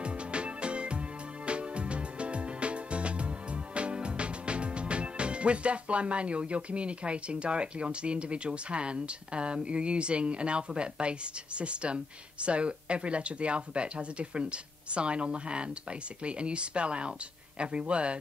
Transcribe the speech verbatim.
With Deafblind Manual, you're communicating directly onto the individual's hand. Um, you're using an alphabet-based system, so every letter of the alphabet has a different sign on the hand, basically, and you spell out every word.